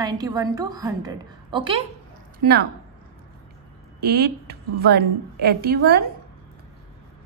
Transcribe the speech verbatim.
ninety-one to one hundred. Okay, now eight one eighty-one,